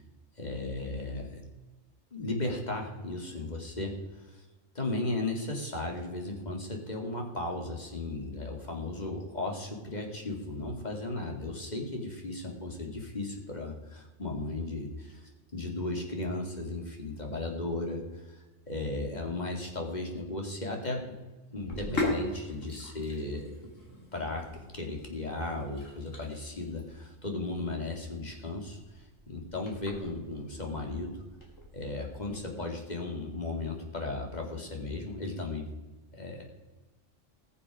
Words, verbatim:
eh, libertar isso em você, também é necessário, de vez em quando, você ter uma pausa, assim, é o famoso ócio criativo, não fazer nada. Eu sei que é difícil, é um conceito difícil para uma mãe de, de duas crianças, enfim, trabalhadora, é, mas talvez negociar, até independente de ser para querer criar ou coisa parecida, todo mundo merece um descanso. Então, vê com o seu marido é, quando você pode ter um momento para você mesmo. Ele também é,